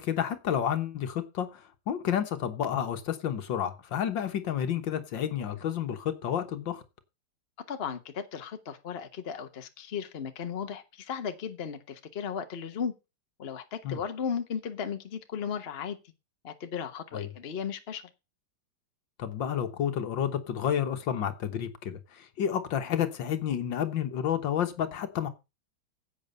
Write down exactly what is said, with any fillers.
كده حتى لو عندي خطة ممكن أنسى أطبّقها أو أستسلم بسرعة، فهل بقى في تمارين كده تساعدني ألتزم بالخطة وقت الضغط؟ آه طبعًا، كتابة الخطة في ورقة كده أو تذكير في مكان واضح بيساعدك جدًا إنك تفتكرها وقت اللزوم، ولو احتجت إمم، برضه ممكن تبدأ من جديد كل مرة عادي، اعتبرها خطوة أيوه. إيجابية مش فشل. طب بقى لو قوة الإرادة بتتغيّر أصلًا مع التدريب كده، إيه أكتر حاجة تساعدني إن أبني الإرادة وأثبت حتى مع